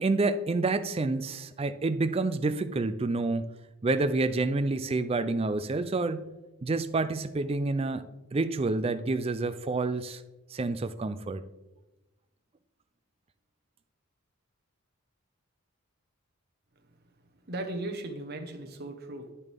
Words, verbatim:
In the in that sense, I, it becomes difficult to know whether we are genuinely safeguarding ourselves or just participating in a ritual that gives us a false sense of comfort. That illusion you mentioned is so true.